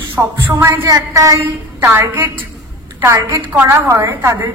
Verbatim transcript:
সব সময় যে একটা টার্গেট টার্গেট করা হয় তাদের